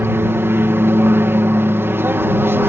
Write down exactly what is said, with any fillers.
(no speech)